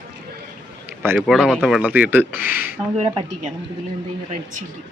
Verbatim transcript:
പരിപ്പോട മൊത്തം വെള്ളത്തിയിട്ട് നമുക്കിവിടെ പറ്റിക്കാം. നമുക്കിതിൽ എന്തെങ്കിലും റെഡ് ചില്ലി